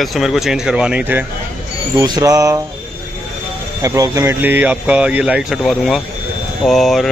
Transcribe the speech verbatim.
तो मेरे को चेंज करवाने ही थे। दूसरा अप्रॉक्सीमेटली आपका ये लाइट्स हटवा दूँगा और